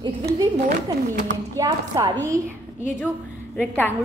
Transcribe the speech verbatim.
it will be more convenient कि आप सारी ये जो रेक्टेंगल